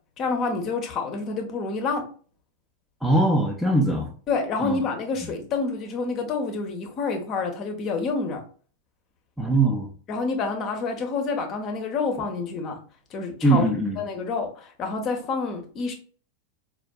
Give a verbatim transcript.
这样的话你最后炒的时候它就不容易烂。哦，这样子哦。对，然后你把哦那个水瞪出去之后，那个豆腐就是一块儿一块儿的，它就比较硬着。哦，然后你把它拿出来之后，再把刚才那个肉放进去嘛，就是嗯炒熟的嗯嗯那个肉，然后再放一